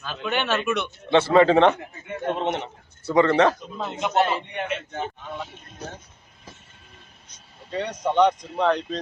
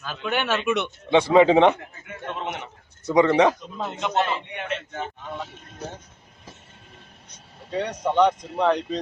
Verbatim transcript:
నరకుడే నరకుడు cinema ఎట్టిందినా super ఉందా okay Salaar cinema అయిపోయింది.